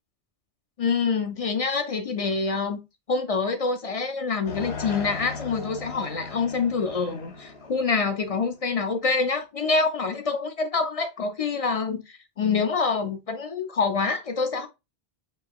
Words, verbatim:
Ừm, thế nhá, thế thì để ờ, hôm tới tôi sẽ làm một cái lịch trình đã, xong rồi tôi sẽ hỏi lại ông xem thử ở khu nào thì có homestay nào ok nhá. Nhưng nghe ông nói thì tôi cũng yên tâm đấy, có khi là ừ, nếu mà vẫn khó quá thì tôi sẽ